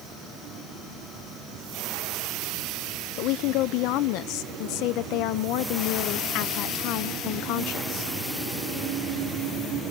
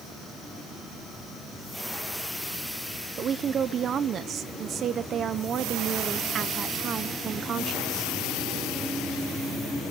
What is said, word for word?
But we can go beyond this and say that they are more than merely, at that time, unconscious.